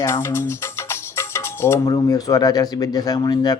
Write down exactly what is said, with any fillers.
हूँ। ओम ह्रूम एक सौ आठ आचार सिबेद्य मुनिंदा